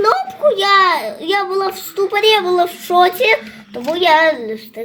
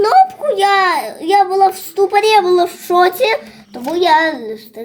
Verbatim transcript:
кнопку, я, я була в ступорі, я була в шоці, тому я